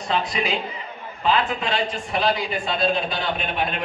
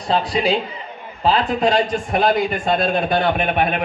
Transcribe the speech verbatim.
साक्षीने पाच तरांची सलामी इथे सादर करताना आपल्याला पाहायला